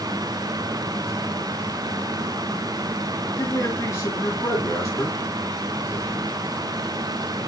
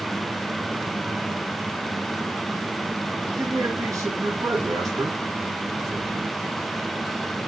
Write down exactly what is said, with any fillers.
Didn't we have pretty secret part, Jasper?